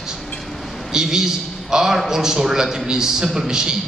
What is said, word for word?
E Vs are also relatively simple machines.